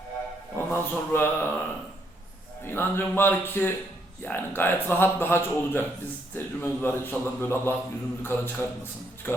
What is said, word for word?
Ondan sonra inancım var ki yani gayet rahat bir hac olacak. Biz tecrübemiz var inşallah, böyle Allah yüzümüzü kara çıkartmasın. Çıkar.